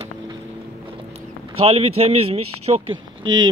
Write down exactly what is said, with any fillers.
Kalbi temizmiş. Çok iyi.